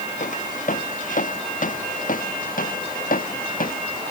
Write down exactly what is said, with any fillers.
(no speech)